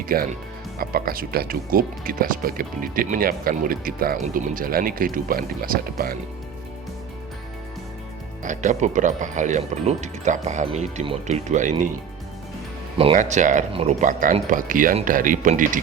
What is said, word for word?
Apakah sudah cukup kita sebagai pendidik menyiapkan murid kita untuk menjalani kehidupan di masa depan? Ada beberapa hal yang perlu kita pahami di modul dua ini. Mengajar merupakan bagian dari pendidikan.